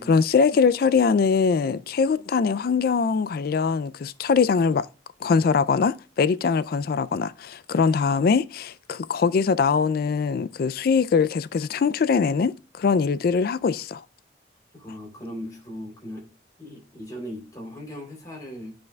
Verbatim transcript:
그런 쓰레기를 처리하는 최후단의 환경 관련 그 처리장을 막 건설하거나 매립장을 건설하거나 그런 다음에 그 거기서 나오는 그 수익을 계속해서 창출해내는 그런 일들을 하고 있어. 아, 그럼 주로 그냥 이, 이전에 있던 환경 회사를